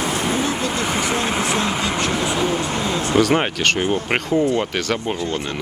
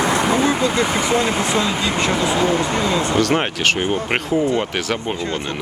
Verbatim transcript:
Ви знаєте, що його приховувати заборонено.